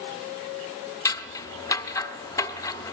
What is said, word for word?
(no speech)